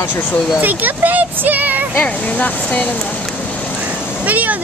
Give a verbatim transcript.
Really bad. Take a picture! Aaron, you're not staying in the video.